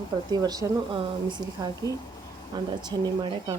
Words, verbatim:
ಪ್ರತಿ ವರ್ಷವೂ ಮಿಸಿಲಿಗೆ ಹಾಕಿ ಅಂದ್ರೆ ಚೆನ್ನಿ ಮಾಡಿ